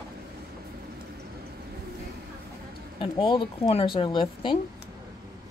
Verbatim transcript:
And all the corners are lifting.